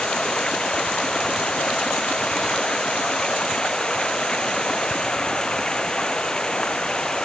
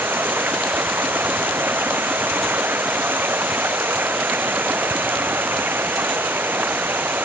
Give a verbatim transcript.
(no speech)